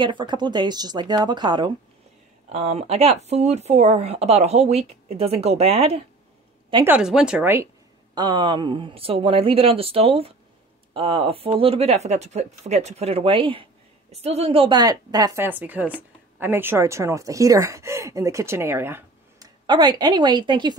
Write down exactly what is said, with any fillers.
Get it for a couple of days, just like the avocado. Um, I got food for about a whole week. It doesn't go bad. Thank God it's winter, right? Um, so when I leave it on the stove uh, for a little bit, I forgot to put forget to put it away. It still doesn't go bad that fast because I make sure I turn off the heater in the kitchen area. All right. Anyway, thank you for